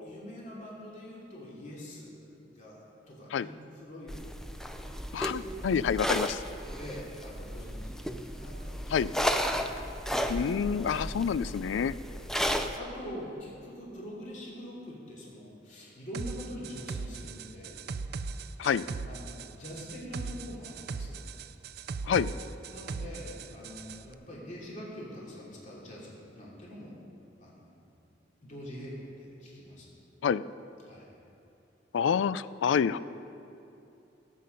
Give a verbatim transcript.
有名なバンドでいうとイエスがとか、はい、はいはいわかります。はい。うん、ああそうなんですね。あと結局プログレッシブロックってそのいろんなことに挑戦するんで、はい。ジャズ的なところもあるんですよ。はい。なのであのやっぱり電子楽器をたくさん使うジャズなんてのもあの同時並行で聴きます。はい。はい。ああ、はい。